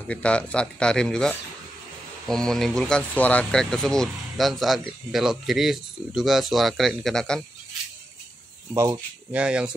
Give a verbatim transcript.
Kita saat kita rem juga menimbulkan suara krek tersebut, dan saat belok kiri juga suara krek dikarenakan bautnya yang